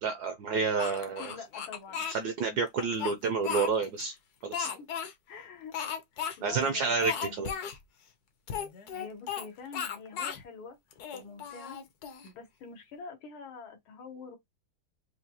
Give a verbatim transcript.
لا، ما هي لا طبعا. خلتني ابيع كل اللي قدامي واللي ورايا بس خلاص. أنا عايزين امشي على رجلي خلاص. هي بص هي فعلا هي هواية حلوة وممتعة، بس المشكلة فيها تهور